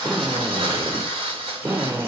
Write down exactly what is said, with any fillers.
(no speech)